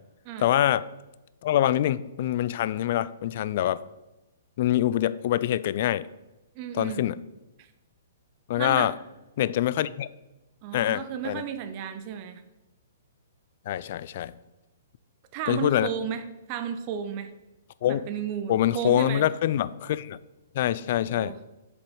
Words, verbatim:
แต่ว่าอืมต้องระวังนิดนึงมันมันชันใช่ไหมล่ะมันชันแต่ว่ามันมีอุบัติอุบัติเหตุเกิดง่ายอืมอืมตอนขึ้นอ่ะแล้วก็มันแบบเน็ตจะไม่ค่อยดีอ๋ออ่าอ่าก็คือไม่อะไรนะค่อยมีสัญญาณใช่ไหมใช่ใช่ใช่ทางมันโค้จะพูดอะไรนะงไหมทางมันโค้งไหมแบโค้งบเป็นงูโอ้มันโค้งโค้งใช่ไหมมันก็ขึ้นแบบขึ้นอ่ะใช่ใช่ใช่โอ้